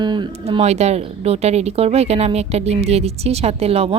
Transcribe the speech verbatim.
ময়দার ডোটা রেডি করব। এখানে আমি একটা ডিম দিয়ে দিচ্ছি, সাথে লবণ